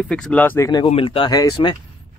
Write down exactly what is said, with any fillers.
Fix glass देखने को मिलता है इसमें।